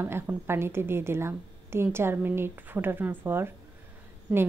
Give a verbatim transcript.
এখন পানিতে দিয়ে দিলাম। তিন চার মিনিট ফোটানোর পর নেমে